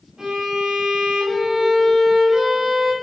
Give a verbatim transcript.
(no speech)